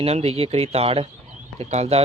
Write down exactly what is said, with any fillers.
ਇਹਨਾਂ ਨੂੰ ਦੇਈਏ ਕਰੀ ਤਾੜ ਤੇ ਕੱਲ ਦਾ